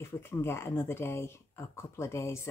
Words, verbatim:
if we can get another day, a couple of days